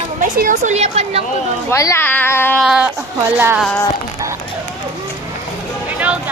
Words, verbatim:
May sinusulyapan lang ko doon. Wala. Wala.